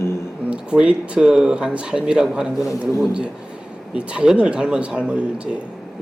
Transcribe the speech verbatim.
음, 그레이트한 삶이라고 하는 거는 결국 음. 이제 이 자연을 닮은 삶을 이제